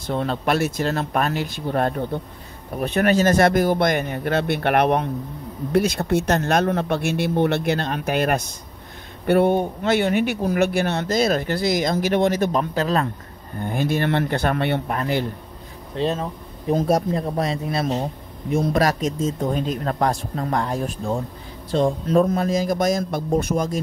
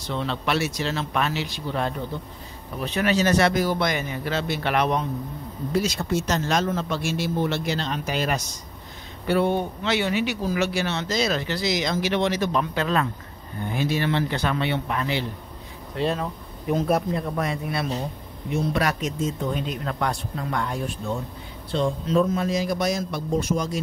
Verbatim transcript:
So nagpalit sila ng panel sigurado to. Tapos yun ang sinasabi ko ba yan, grabe yung kalawang, bilis kapitan, lalo na pag hindi mo lagyan ng anti-ras. Pero ngayon hindi ko lagyan ng anti-ras kasi ang ginawa nito bumper lang, uh, hindi naman kasama yung panel. So yan o, oh, yung gap niya kabayan, tingnan mo, yung bracket dito hindi napasok ng maayos doon. So normal yan kabayan pag Volkswagen